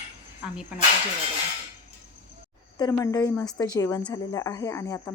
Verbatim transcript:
आम्ही पण आता जेवायला जातो. तर मंडळी मस्त जेवण झालेलं आहे आणि आता